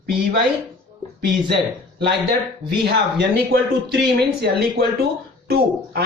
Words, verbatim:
py pz. Like that we have n equal to three means l equal to two.